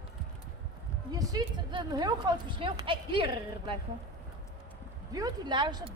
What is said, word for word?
Je ziet een heel groot verschil. Hey, hier blijven. Beauty luistert